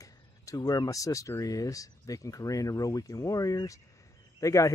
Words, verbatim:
to where my sister is. Vic and Corinne, the Real Weekend Warriors. They got